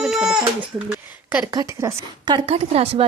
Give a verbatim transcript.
ఫలితాలు ఇస్తుంది. కర్కాటక రాశి కర్కాటక రాశి